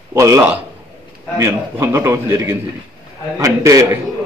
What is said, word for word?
వల్ల మీ అనుకుందటం జరిగింది. అంటే